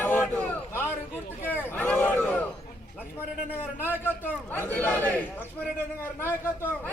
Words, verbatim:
car గుర్తుకే లక్ష్మారెడ్డి గారి నాయకత్వం లక్ష్మారెడ్డి గారి నాయకత్వం